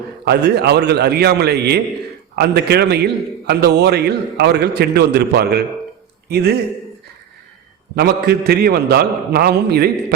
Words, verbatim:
அது அவர்கள் அறியாமலேயே அந்த கிழமையில் அந்த ஓரையில் அவர்கள் சென்று வந்திருப்பார்கள். இது நமக்கு தெரிய வந்தால் நாமும் இதை